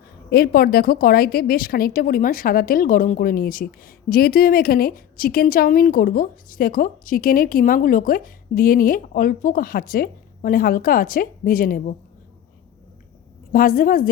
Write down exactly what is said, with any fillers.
এরপর দেখো কড়াইতে বেশ খানিকটা পরিমাণ সাদা তেল গরম করে নিয়েছি। যেহেতু আমি এখানে চিকেন চাউমিন করব, দেখো চিকেনের কিমাগুলোকে দিয়ে নিয়ে অল্প হাঁচে মানে হালকা আছে ভেজে নেব। ভাজতে ভাজতে